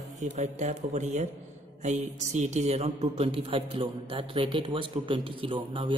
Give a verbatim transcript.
if I tap over here, I see it is around two hundred twenty-five kilo ohm. That rated was two hundred twenty kilo ohm. Now we